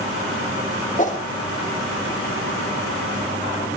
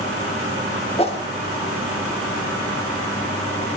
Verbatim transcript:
(no speech)